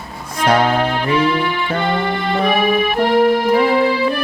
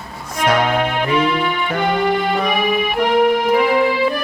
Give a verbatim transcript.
Sa, re, ga, ma, pa.